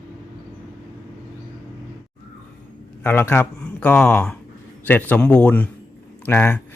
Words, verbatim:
เอาละครับก็เสร็จสมบูรณ์นะ